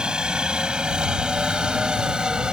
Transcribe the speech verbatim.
(no speech)